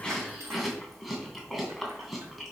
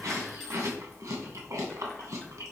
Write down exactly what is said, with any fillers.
(no speech)